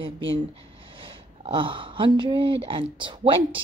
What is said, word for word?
have been one hundred twenty